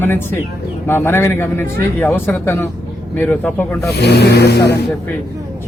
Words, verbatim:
గమనించి మా మనవిని గమనించి ఈ అవసరతను మీరు తప్పకుండా పూర్తి చేస్తారని చెప్పి